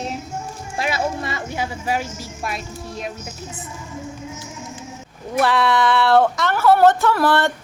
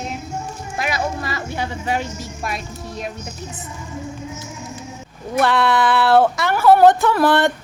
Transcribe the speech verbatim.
Para Oma, we have a very big party here with the kids. Wow! Ang humot-humot!